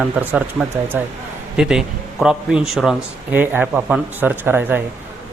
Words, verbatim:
नंतर सर्चमध्ये जायचं आहे, तिथे क्रॉप इन्शुरन्स हे ॲप आपण सर्च करायचं आहे।